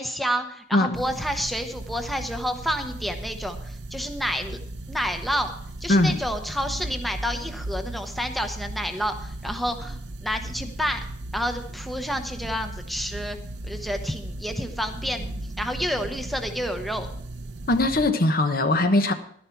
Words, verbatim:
香，然后菠菜水煮菠菜之后放一点那种就是奶奶酪，就是那种超市里买到一盒那种三角形的奶酪，然后拿进去拌，然后就铺上去这个样子吃，我就觉得挺也挺方便，然后又有绿色的又有肉。哦，那这个挺好的呀，我还没尝